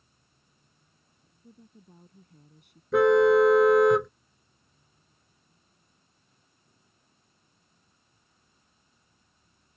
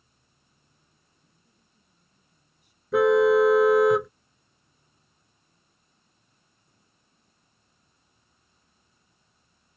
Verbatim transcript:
Rebecca bowed her head as she